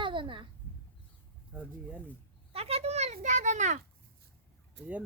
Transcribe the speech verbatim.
দাদা না। কাকা তোমার দাদা না।